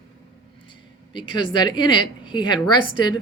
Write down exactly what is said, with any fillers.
because that in it he had rested